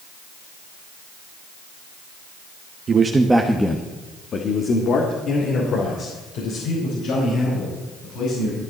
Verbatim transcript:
He wished him back again, but he was embarked in an enterprise to dispute with Johnny Hannibal, the place leader,